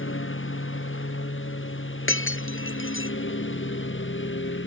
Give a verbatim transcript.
(no speech)